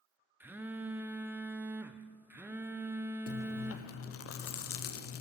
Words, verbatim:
(no speech)